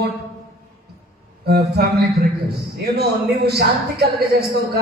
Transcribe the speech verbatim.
uh, family breakers. You know, ನೀವು ಶಾಂತಿ ಕಲಗಜೇస్తావు